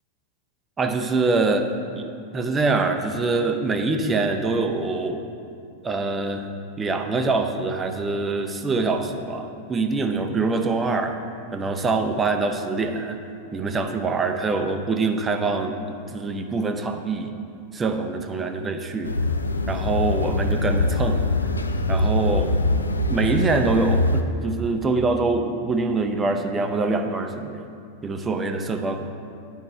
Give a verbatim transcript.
啊，就是一它是这样儿就是每一天都有呃两个小时还是四个小时吧，不一定有。比如说周二，可能上午八点到十点，你们想去玩儿，它有个固定开放，就是一部分场地，社恐的成员就可以去，然后我们就跟着蹭，然后每一天都有，就是周一到周五固定的一段时间或者两段时间，就是所谓的社团。